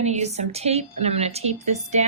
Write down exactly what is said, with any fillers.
I'm going to use some tape and I'm going to tape this down.